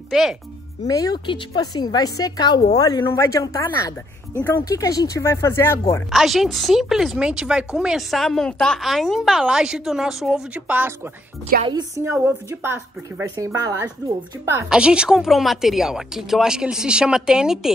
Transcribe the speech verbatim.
ter, meio que tipo assim, vai secar o óleo e não vai adiantar nada. Então o que que a gente vai fazer agora? A gente simplesmente vai começar a montar a embalagem do nosso ovo de Páscoa, que aí sim é o ovo de Páscoa, porque vai ser a embalagem do ovo de Páscoa. A gente comprou um material aqui que eu acho que ele se chama T N T.